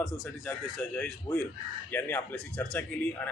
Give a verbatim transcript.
सोसायटीचे अध्यक्ष जयेश भोईर यांनी आपल्याशी चर्चा केली आणि